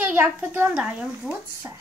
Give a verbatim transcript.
Jak wyglądają W C.